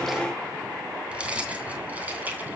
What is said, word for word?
(no speech)